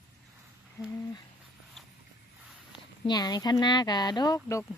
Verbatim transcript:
หญ้าในคันนาก็ดกดก